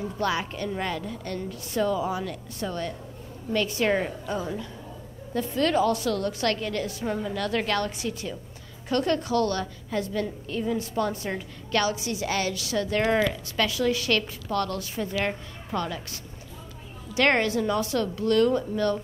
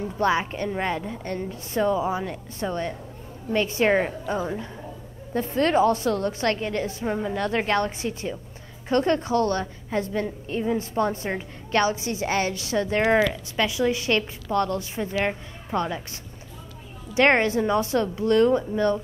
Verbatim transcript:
and black and red and sew on it so it makes your own. The food also looks like it is from another galaxy too. Coca-Cola has been even sponsored Galaxy's Edge, so there are specially shaped bottles for their products. There is and also blue milk